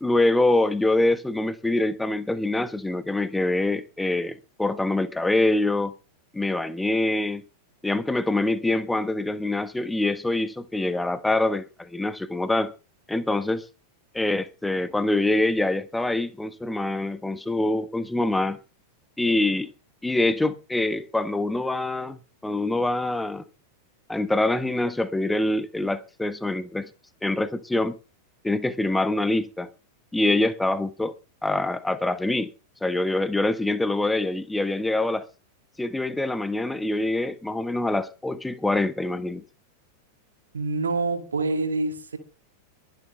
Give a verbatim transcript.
Luego yo de eso no me fui directamente al gimnasio, sino que me quedé eh, cortándome el cabello, me bañé, digamos que me tomé mi tiempo antes de ir al gimnasio y eso hizo que llegara tarde al gimnasio como tal. Entonces, este, cuando yo llegué ya ella estaba ahí con su hermana, con su, con su mamá y, y de hecho eh, cuando uno va, cuando uno va a entrar al gimnasio a pedir el, el acceso en, rece- en recepción, tienes que firmar una lista y ella estaba justo a- atrás de mí. O sea, yo, yo, yo era el siguiente luego de ella y, y habían llegado a las siete y veinte de la mañana y yo llegué más o menos a las ocho y cuarenta, imagínense. No puede ser.